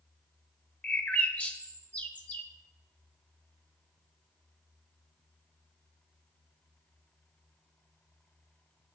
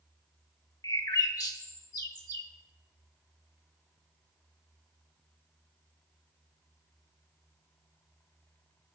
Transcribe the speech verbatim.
(no speech)